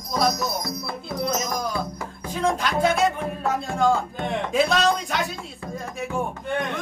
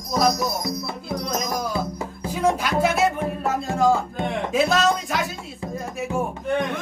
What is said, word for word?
하고 기도해서 신은 당장에 부리려면은 네. 내 마음이 자신이 있어야 되고 네.